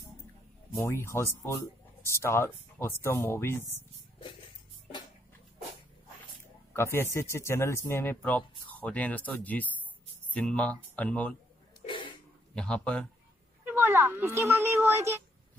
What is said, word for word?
movie houseful star of the movies. काफ़ी अच्छे अच्छे चैनल इसमें हमें प्राप्त होते हैं दोस्तों। जिस सिनेमा अनमोल यहाँ पर बोला इसकी मम्मी बोलती